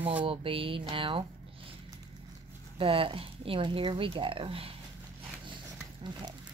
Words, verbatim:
more will be now. But anyway, here we go. Okay.